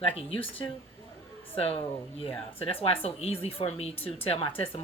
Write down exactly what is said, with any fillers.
like it used to. So yeah, so that's why it's so easy for me to tell my testimony.